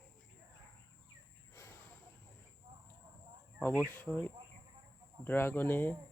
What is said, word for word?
অবশ্যই ড্রাগনে